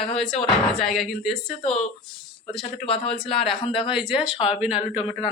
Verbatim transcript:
দেখা হয়েছে, ওরা এখানে জায়গা কিনতে এসছে, তো ওদের সাথে একটু কথা বলছিলাম। আর এখন দেখা হয় যে সয়াবিন আলু টমেটো